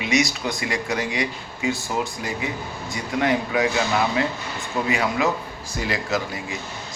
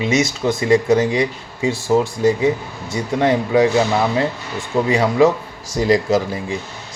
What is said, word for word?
List को select करेंगे, फिर सोर्स लेके जितना एम्प्लॉय का नाम है उसको भी हम लोग सिलेक्ट कर लेंगे।